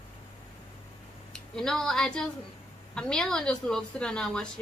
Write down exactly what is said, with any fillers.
You know, I just, me alone just love sitting and watch